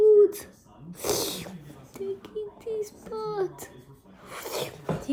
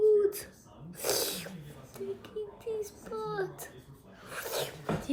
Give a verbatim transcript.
Taking this part.